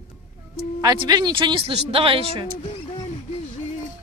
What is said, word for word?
А теперь ничего не слышно. Давай еще.